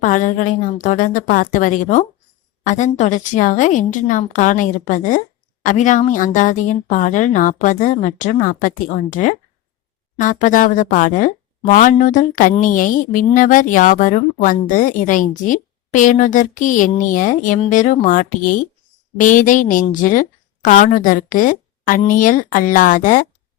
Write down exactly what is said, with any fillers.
பாடல்களை நாம் தொடர்ந்து பார்த்து வருகிறோம். அதன் தொடர்ச்சியாக இன்று நாம் காண இருப்பது அபிராமி அந்தாதியின் பாடல் நாற்பது மற்றும் நாற்பத்தி ஒன்று. நாற்பதாவது பாடல். வானுதல் கன்னியை விண்ணவர் யாவரும் வந்து இறைஞ்சி பேணுதற்கு எண்ணிய எம்பெரு மாட்டியை பேதை நெஞ்சில் காணுதற்கு அந்நியல் அல்லாத